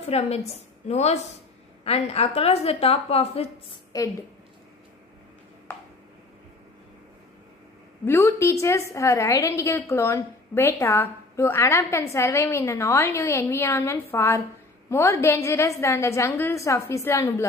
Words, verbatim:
from its nose and across the top of its head. Blue teaches her identical clone, Beta, to adapt and survive in an all-new environment far more dangerous than the jungles of Isla Nublar.